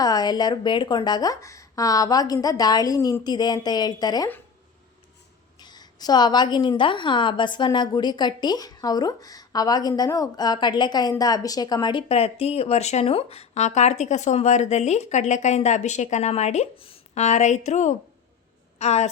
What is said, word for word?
ಎಲ್ಲರೂ ಬೇಡ್ಕೊಂಡಾಗ ಆವಾಗಿಂದ ದಾಳಿ ನಿಂತಿದೆ ಅಂತ ಹೇಳ್ತಾರೆ. ಸೊ ಆವಾಗಿನಿಂದ ಬಸವನ ಗುಡಿ ಕಟ್ಟಿ ಅವರು ಆವಾಗಿಂದನೂ ಕಡಲೆಕಾಯಿಂದ ಅಭಿಷೇಕ ಮಾಡಿ ಪ್ರತಿ ವರ್ಷವೂ ಕಾರ್ತಿಕ ಸೋಮವಾರದಲ್ಲಿ ಕಡಲೆಕಾಯಿಂದ ಅಭಿಷೇಕನ ಮಾಡಿ ರೈತರು